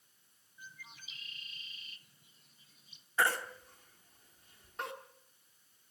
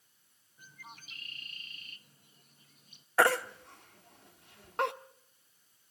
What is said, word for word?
(no speech)